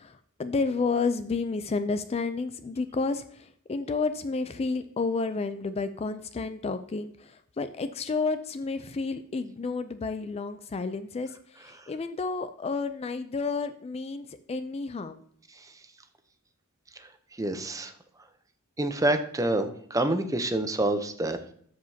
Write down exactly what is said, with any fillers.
There was be misunderstandings because introverts may feel overwhelmed by constant talking while extroverts may feel ignored by long silences, even though uh, neither means any harm. Yes. In fact, uh, communication solves that.